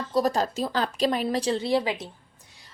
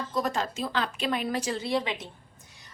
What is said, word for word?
आपको बताती हूँ, आपके माइंड में चल रही है वेडिंग,